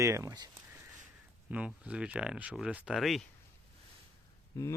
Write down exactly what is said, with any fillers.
Дивимось. Ну, звичайно, що вже старий.